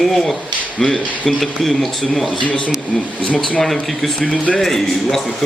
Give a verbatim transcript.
Умовах ми контактуємо з максимальною кількістю людей і, власне,